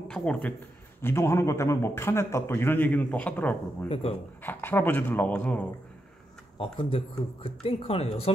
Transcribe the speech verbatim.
타고 이렇게 이동하는 것 때문에 뭐 편했다 또 이런 얘기는 또 하더라고요. 그러니까 할아버지들 나와서. 아 근데 그 그 탱크 안에 여섯